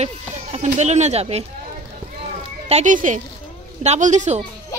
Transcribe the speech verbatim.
এখন বেলুনা যাবে, তাই হইছে? ডাবল দিছো?